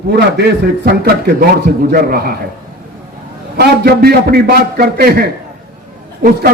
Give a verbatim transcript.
पूरा देश एक संकट के दौर से गुजर रहा है। आप जब भी अपनी बात करते हैं उसका